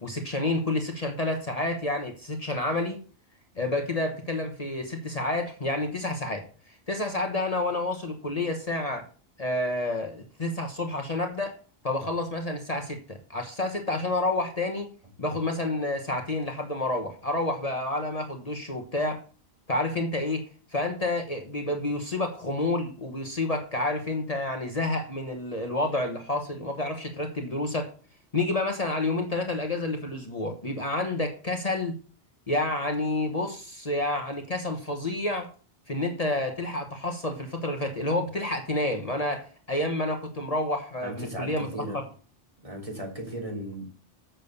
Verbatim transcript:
وسكشنين، كل سكشن ثلاث ساعات، يعني سكشن عملي بقى كده بتتكلم في ست ساعات، يعني تسع ساعات. تسع ساعات ده انا وانا واصل الكليه الساعه آه تسعة الصبح عشان ابدا، فبخلص مثلا الساعه ستة، عشان الساعه ستة عشان اروح تاني باخد مثلا ساعتين لحد ما اروح اروح بقى على ما اخد دش وبتاع. فعارف انت ايه، فانت بيبقى بيصيبك خمول وبيصيبك عارف انت يعني زهق من الوضع اللي حاصل وما بتعرفش ترتب دروسك. نيجي بقى مثلا على اليومين ثلاثه الاجازه اللي في الاسبوع بيبقى عندك كسل، يعني بص يعني كسل فظيع في ان انت تلحق تحصل في الفتره اللي فاتت، اللي هو بتلحق تنام. انا ايام ما انا كنت مروح من الكليه متاخر، عم تتعب كثيرا